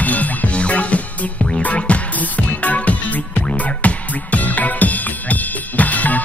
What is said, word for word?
(no speech)